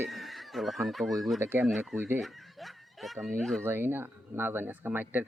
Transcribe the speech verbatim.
এগুলো ফান কবই বইটা কেমনে কই রে এটা আমি ইজো যাই না না জানি আজকে মাইকটার